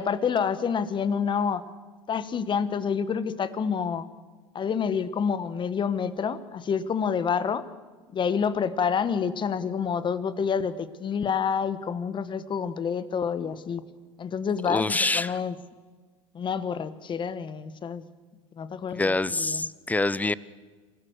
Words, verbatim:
Aparte lo hacen así en una, está gigante, o sea, yo creo que está como, ha de medir como medio metro, así es como de barro, y ahí lo preparan y le echan así como dos botellas de tequila y como un refresco completo y así. Entonces vas y te Uf, pones una borrachera de esas, que no te acuerdas de tu vida. quedas, quedas bien